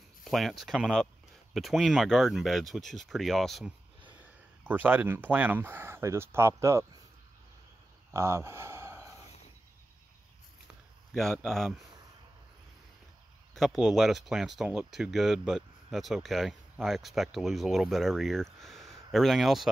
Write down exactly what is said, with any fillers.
plants coming up between my garden beds, which is pretty awesome. Of course, I didn't plant them. They just popped up. Uh, got um, a couple of lettuce plants don't look too good, but that's okay. I expect to lose a little bit every year. Everything else